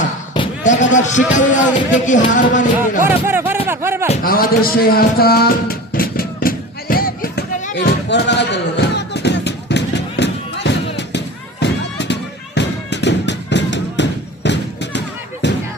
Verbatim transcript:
দেখা সেটাও আগে কি হার মানিয়ে আমাদের সেই হাসান এই পড়া লাগা দিল না